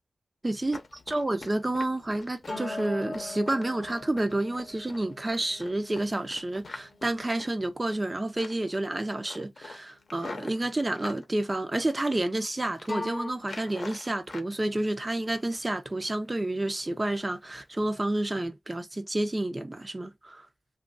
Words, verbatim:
对，其实周我觉得跟温哥华应该就是习惯没有差特别多，因为其实你开十几个小时，单开车你就过去了，然后飞机也就两个小时，呃，应该这两个地方，而且它连着西雅图，我记得温哥华它连着西雅图，所以就是它应该跟西雅图相对于就是习惯上、生活方式上也比较接接近一点吧，是吗？